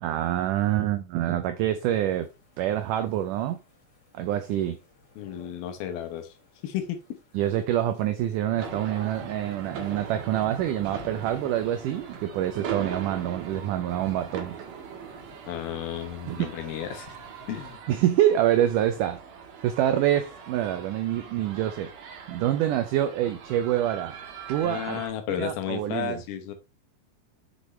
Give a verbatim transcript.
Ah, el ataque este de Pearl Harbor, ¿no? Algo así. Mm, No sé, la verdad. Yo sé que los japoneses hicieron en Estados Unidos una- eh, una- un ataque a una base que llamaba Pearl Harbor, algo así, que por eso Estados Unidos mandó, les mandó una bomba atómica. Ah, no tengo ni idea. A ver, esta, esta. Esta está re... Bueno, la verdad ni, ni yo sé. ¿Dónde nació el Che Guevara? ¿Cuba, Ah, pero esa Argentina está o muy Bolivia? fácil. Eso,